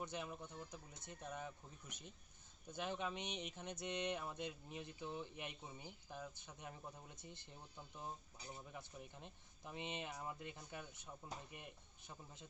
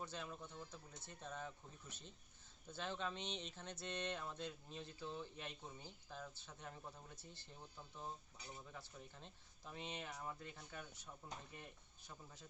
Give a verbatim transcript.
পর্যায়ে আমরা কথাবার্তা বলেছি, তারা খুবই খুশি। তো যাই হোক, আমি এইখানে যে আমাদের নিয়োজিত এআই কর্মী তার সাথে আমি কথা বলেছি, সে অত্যন্ত ভালোভাবে কাজ করে এখানে। তো আমি আমাদের এখানকার স্বপন ভাইকে স্বপন ভাইয়ের সাথে